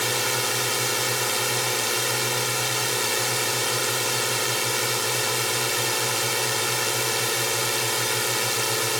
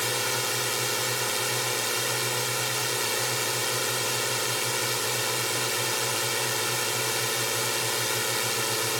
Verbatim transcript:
(no speech)